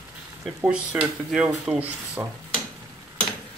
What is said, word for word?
И пусть все это дело тушится.